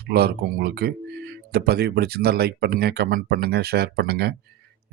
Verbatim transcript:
யூஸ்ஃபுல்லாக இருக்கும் உங்களுக்கு. இந்த பதிவு பிடிச்சிருந்தால் லைக் பண்ணுங்கள், கமெண்ட் பண்ணுங்கள், ஷேர் பண்ணுங்கள்.